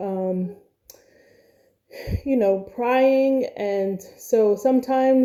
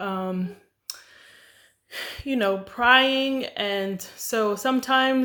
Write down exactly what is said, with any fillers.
um, you know, prying. And so sometimes